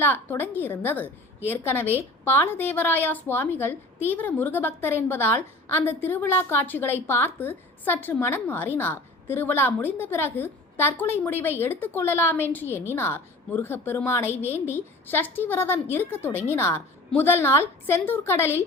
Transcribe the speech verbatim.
தொடங்கியிருந்தது. ஏற்கனவே பாலதேவராயா சுவாமிகள் தீவிர முருக பக்தர் என்பதால் அந்த திருவிழா காட்சிகளை பார்த்து சற்று மனம் மாறினார். திருவிழா முடிந்த பிறகு தற்கொலை முடிவை எடுத்துக் கொள்ளலாம் என்று எண்ணினார். முருகப்பெருமானை வேண்டி சஷ்டி விரதம் இருக்க தொடங்கினார். முதல் நாள் செந்தூர் கடலில்